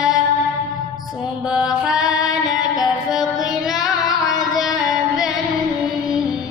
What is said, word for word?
سبحانك فقنا